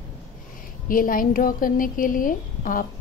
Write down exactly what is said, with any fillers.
ये line draw करने के लिए आप